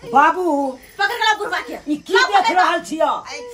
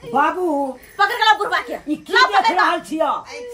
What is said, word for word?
बाबू पकड़ के ला बुरबा के ई की देख रहल छियो।